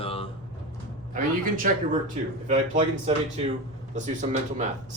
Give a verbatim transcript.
Uh, I mean, you can check your work too. If I plug in seventy-two, let's do some mental math.